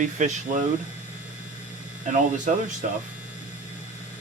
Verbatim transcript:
fish load and all this other stuff.